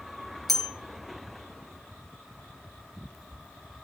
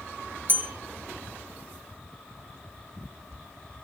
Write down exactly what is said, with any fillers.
(no speech)